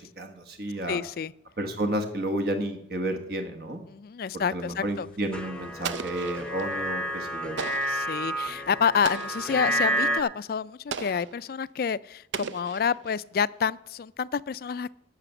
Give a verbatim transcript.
Aplicando así Sí, a sí. a personas que luego ya ni que ver tienen, ¿no? Ujú, Porque a lo exacto, mejor exacto. tienen un mensaje erróneo, qué sé yo. Sí, ha pa ah, no sé si ha si has visto, ha pasado mucho que hay personas que, como ahora, pues, ya tan son tantas personas las